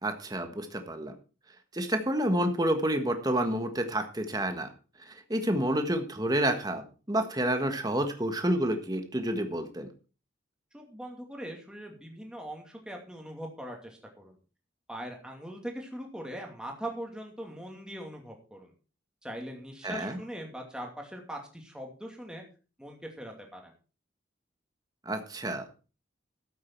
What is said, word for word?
আচ্ছা, বুঝতে পারলাম। চেষ্টা করলে মন পুরোপুরি বর্তমান মুহূর্তে থাকতে চায় না। এই যে মনোযোগ ধরে রাখা বা ফেরানোর সহজ কৌশলগুলো কি একটু যদি বলতেন? চোখ বন্ধ করে শরীরের বিভিন্ন অংশকে আপনি অনুভব করার চেষ্টা করুন। পায়ের আঙুল থেকে শুরু করে মাথা পর্যন্ত মন দিয়ে অনুভব করুন। চাইলে নিঃশ্বাস হ্যাঁ। শুনে বা চারপাশের পাঁচটি শব্দ শুনে মনকে ফেরাতে পারেন। আচ্ছা।